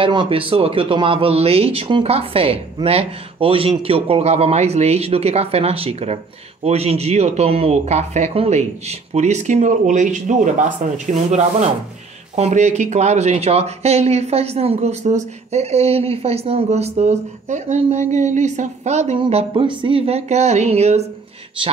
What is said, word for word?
Era uma pessoa que eu tomava leite com café, né? Hoje em que eu colocava mais leite do que café na xícara. Hoje em dia eu tomo café com leite. Por isso que meu, o leite dura bastante, que não durava não. Comprei aqui, claro, gente, ó. Ele faz tão gostoso, ele faz tão gostoso. Ele safado, ainda por si é carinhoso.